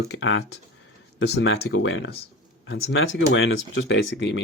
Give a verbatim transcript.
look at the somatic awareness. And somatic awareness just basically means